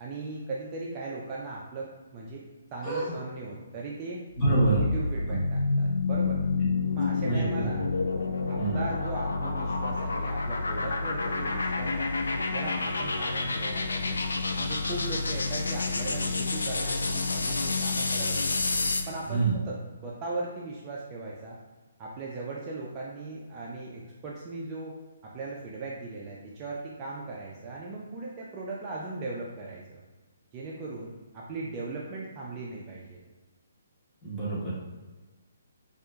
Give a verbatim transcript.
आणि कधीतरी काही लोकांना आपलं म्हणजे चांगलं सहन नाही होत, तरी ते बरोबर. निगेटिव्ह फीडबॅक टाकतात, बरोबर ना? मग अशा नाही, टाईमाला नाही. बरोबर. आपला जो आत्मविश्वास आहे, आपल्या प्रॉडक्टवरचा जो विश्वास आहे, याला आपण कायम ठेवला पाहिजे. असे खूप लोकं येतात, की आपल्याला निगेटिव्ह करण्यासाठी काही ना काही कामं करत असतात. पण आपण हं. सतत स्वतःवरती विश्वास ठेवायचा. आपल्या जवळच्या लोकांनी आणि एक्सपर्ट्सनी जो आपल्याला फीडबॅक दिलेला आहे, त्याच्यावरती काम करायचं आणि मग पुढे त्या प्रॉडक्टला अजून डेव्हलप करायचं. जेणेकरून आपली डेव्हलपमेंट थांबली नाही पाहिजे. बरोबर.